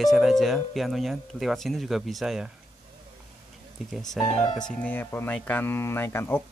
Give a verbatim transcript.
Geser aja pianonya, lewat sini juga bisa ya. Digeser ke sini apa naikkan naikkan ok.